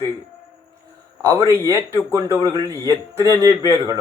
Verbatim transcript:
அவரை ஏற்றுக்கொண்டவர்கள் எத்தனை பேர்களும்